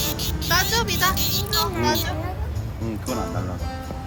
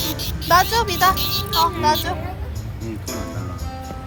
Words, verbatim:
놔줘, 미다. 어, 놔줘. 응, 그건 안 달라.